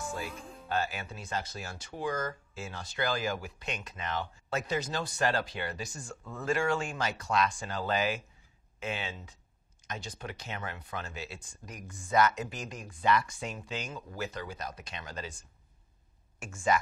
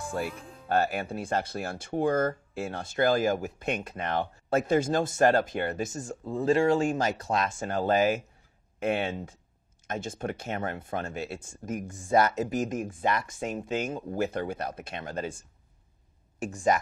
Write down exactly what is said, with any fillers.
Like, uh, Anthony's actually on tour in Australia with Pink now. Like, there's no setup here. This is literally my class in L A, and I just put a camera in front of it. It's the exact, it'd be the exact same thing with or without the camera. That is exactly